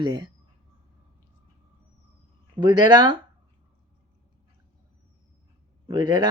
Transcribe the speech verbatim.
ല്ലേ വിടടാ വിടടാ